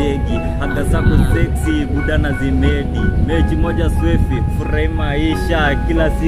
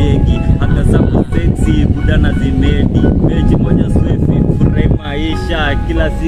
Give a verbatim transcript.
Hata sako sexy budana zimedi mechi moja swefi furahi maisha kila siku.